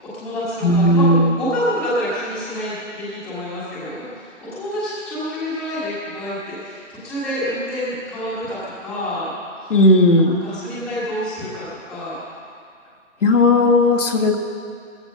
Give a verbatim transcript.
お友達とか、ま、ごご家族だったら気にしないでいいと思いますけど、お友達と長距離ドライブ行く場合って、途中で運転変わるかとか、うあの、ーん。ガソリン代どうするかとか。いや、それ